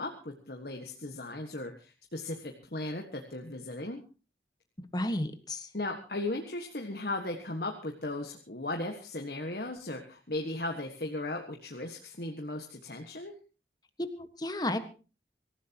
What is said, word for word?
up with the latest designs or specific planet that they're visiting. Right. Now, are you interested in how they come up with those what if scenarios or maybe how they figure out which risks need the most attention? You know, yeah,